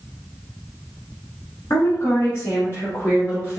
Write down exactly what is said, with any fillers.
Ermengarde examined her queer little